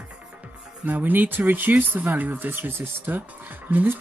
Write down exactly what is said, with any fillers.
Now we need to reduce the value of this resistor, and in this